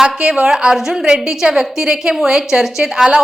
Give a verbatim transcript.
हा केवळ अर्जुन रेड्डीच्या व्यक्तिरेखेमुळे चर्चेत आला